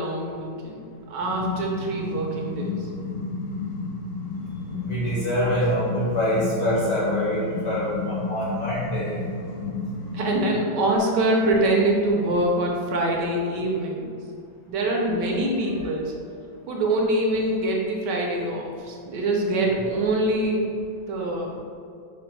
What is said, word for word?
long weekend after three working days. We deserve a Nobel Prize for surviving from on Monday. And an Oscar pretending to work on Friday evenings. There are many people who don't even get the Friday offs. They just get only the